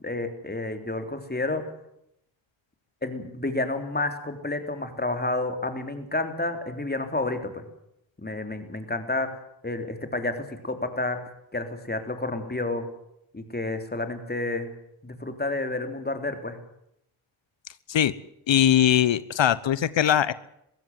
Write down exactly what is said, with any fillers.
eh, eh, yo lo considero el villano más completo, más trabajado. A mí me encanta, es mi villano favorito, pues. Me, me- me encanta el- este payaso psicópata que la sociedad lo corrompió y que solamente disfruta de ver el mundo arder, pues. Sí, y, o sea, tú dices que la,